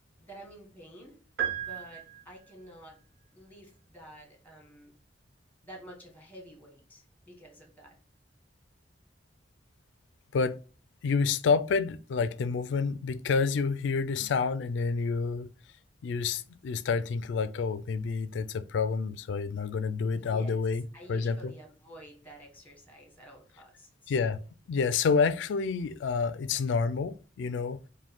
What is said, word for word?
that I'm in pain, but I cannot lift that um, that much of a heavy weight because of that. But you stop it like the movement because you hear the sound, and then you you s- you start thinking like, oh, maybe that's a problem, so I'm not gonna do it all the Yes, way, I for example. usually avoid that exercise at all costs. Yeah, yeah. So actually, uh, it's normal, you know.